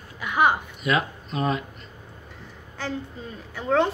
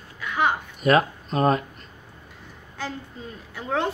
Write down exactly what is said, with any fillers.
half. Yeah, alright. And, and we're on